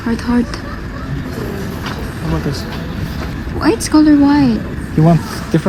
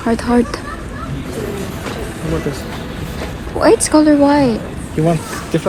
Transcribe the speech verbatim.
Heart, heart. What about this? White's color white. You want different?